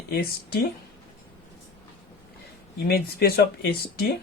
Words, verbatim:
st image space of st